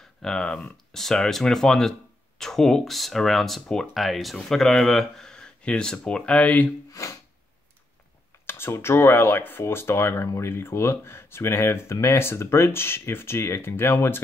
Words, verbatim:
Um, so, so we're going to find the torques around support A. So we'll flick it over. Here's support A. So we'll draw our like force diagram, whatever you call it. So we're going to have the mass of the bridge, F G acting downwards,